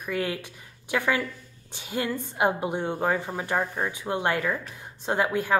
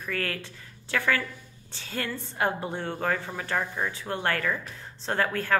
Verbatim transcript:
create different tints of blue, going from a darker to a lighter, so that we have